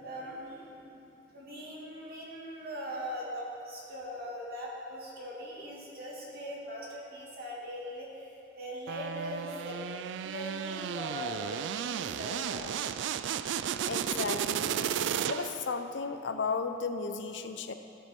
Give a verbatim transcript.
Um, being in uh, lab, sto- lab story is just a masterpiece and a, la- a late ceremony of research. Exactly. There was something about the musicianship